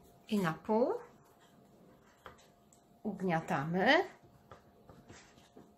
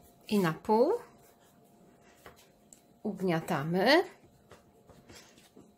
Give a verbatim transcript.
i na pół. Ugniatamy.